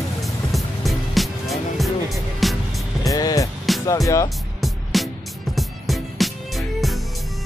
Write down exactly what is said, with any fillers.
Yeah, what's up, y'all?